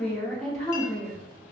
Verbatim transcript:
hungrier and hungrier.